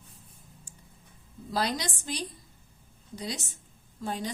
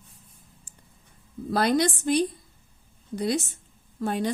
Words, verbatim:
minus b, there is minus